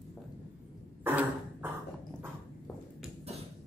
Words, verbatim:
(no speech)